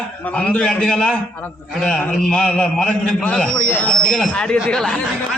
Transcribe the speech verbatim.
అందరూ ఎడదిగల మరొక